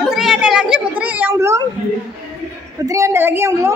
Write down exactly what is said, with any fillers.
Putri ada lagi Putri yang belum? Putri ada lagi yang belum?